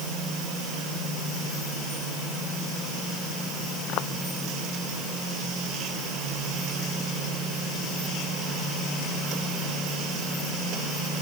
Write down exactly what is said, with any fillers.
(no speech)